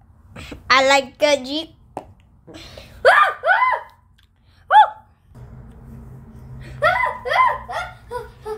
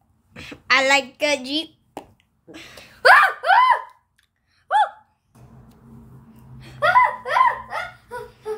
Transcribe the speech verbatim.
I like the Jeep.